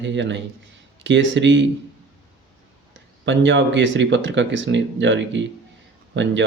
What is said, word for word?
है या नहीं। केसरी, पंजाब केसरी पत्रिका किसने जारी की? पंजाब